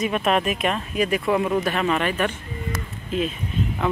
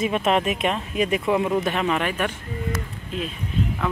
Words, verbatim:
जी बता दे क्या, ये देखो अमरूद है हमारा इधर, ये